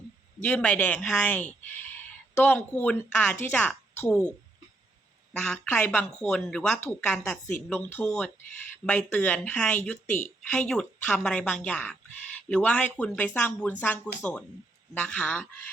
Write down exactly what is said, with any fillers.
ยื่นใบแดงให้ตัวของคุณอาจที่จะถูกนะคะใครบางคนหรือว่าถูกการตัดสินลงโทษใบเตือนให้ยุติให้หยุดทำอะไรบางอย่างหรือว่าให้คุณไปสร้างบุญสร้างกุศลนะคะ